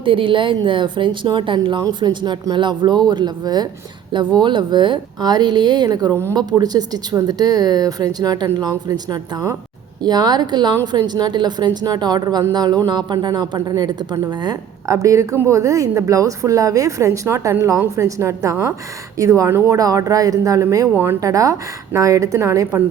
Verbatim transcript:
தெரியல, இந்த French not and long French not மேலே அவ்வளோ ஒரு லவ்வு லவ்வோ லவ்வு. ஆரிலேயே எனக்கு ரொம்ப பிடிச்ச ஸ்டிச் வந்துட்டு French not and long French not தான். யாருக்கு லாங் ஃப்ரெஞ்ச் நாட் இல்லை ஃப்ரெஞ்ச் நாட் ஆர்டர் வந்தாலும் நான் பண்ணுறேன் நான் பண்ணுறேன்னு எடுத்து பண்ணுவேன். அப்படி இருக்கும்போது இந்த ப்ளவுஸ் ஃபுல்லாகவே French not and long French not தான். இது அணுவோட ஆர்டராக இருந்தாலுமே வாண்டடாக நான் எடுத்து நானே பண்ணுறேன்.